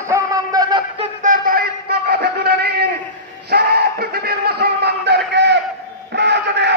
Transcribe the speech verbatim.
মুসলমানদের নেতৃত্বের দায়িত্ব কাঁধে তুলে নিন। সারা পৃথিবীর মুসলমানদেরকে প্রয়োজনে